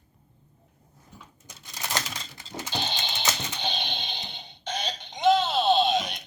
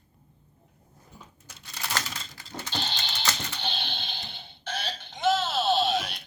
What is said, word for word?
(no speech)